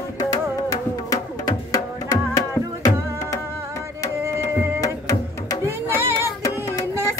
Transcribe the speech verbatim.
(no speech)